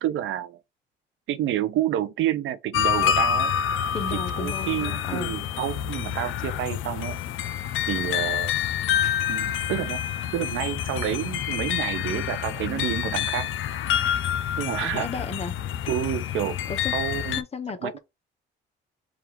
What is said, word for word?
Tức là cái người yêu cũ đầu tiên là tình đầu của tao ấy, Tình thì đầu, sau tình đầu. khi ừ, Ừ. sau khi mà tao chia tay xong á, thì ờ, ừ, tức là tức là ngay sau đấy mấy ngày đấy là tao thấy nó đi với một thằng khác. Nhưng Ủa, mà hả đẻ hả? ừ, kiểu Ủa sao, sau sao, sao mà có mấy